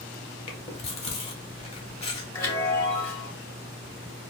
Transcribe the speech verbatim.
(no speech)